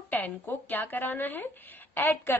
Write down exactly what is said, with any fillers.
ten को क्या कराना है, ऐड कर